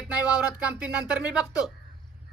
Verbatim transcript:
नाही वावरात काम ती नंतर मी बघतो.